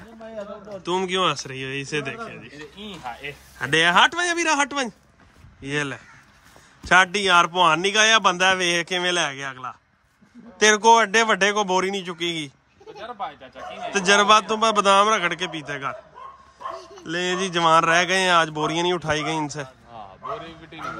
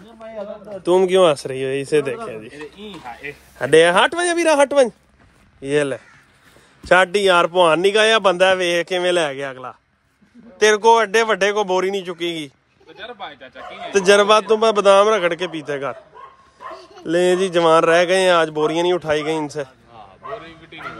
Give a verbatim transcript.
तुम क्यों हंस रही हो? इसे देखें जी, हटे हट वज वीरा हट वज। ये ले छड्ड यार, भवान निका जिहा बंदा वेख किवें लै गया अगला। तेरे को एडे वड्डे को बोरी नहीं चुकेगी। तजर्बा तो मैं बादाम रगड़ के पीते कर। ले जी जवान रह गए हैं आज, बोरियां नहीं उठाई गई इनसे।